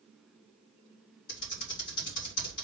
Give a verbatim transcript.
(no speech)